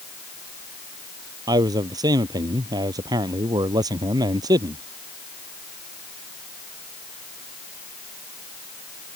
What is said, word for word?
I was of the same opinion, as apparently were Lessingham and Siddon.